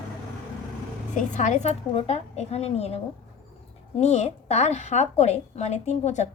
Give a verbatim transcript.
সেই সাড়ে সাত পুরোটা এখানে নিয়ে নেব, নিয়ে তার হাফ করে মানে তিন পঁচাত্তর